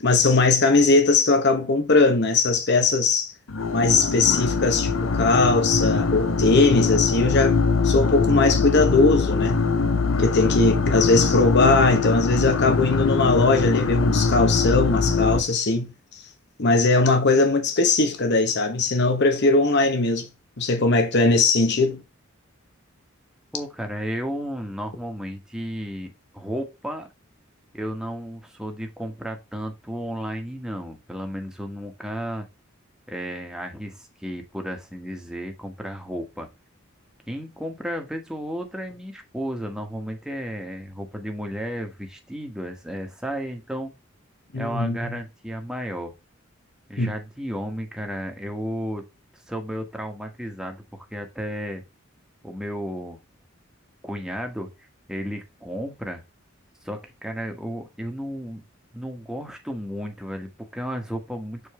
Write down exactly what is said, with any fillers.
mas são mais camisetas que eu acabo comprando, né? Essas peças mais específicas, tipo calça ou tênis, assim, eu já sou um pouco mais cuidadoso, né? Porque tem que, às vezes, provar, então às vezes eu acabo indo numa loja ali, ver uns calção, umas calças, assim, mas é uma coisa muito específica daí, sabe? Senão eu prefiro online mesmo. Não sei como é que tu é nesse sentido. Pô, cara, eu normalmente roupa eu não sou de comprar tanto online, não. Pelo menos eu nunca é, arrisquei, por assim dizer, comprar roupa. Quem compra vez ou outra é minha esposa. Normalmente é roupa de mulher, vestido, é, é saia, então é uma Uhum. garantia maior. Já de homem, cara, eu sou meio traumatizado porque até o meu cunhado, ele compra, só que, cara, eu, eu não, não gosto muito, velho, porque é umas roupas muito